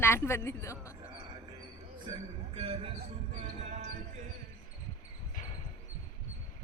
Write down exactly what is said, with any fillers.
ನಾನು ಬಂದಿದ್ದು.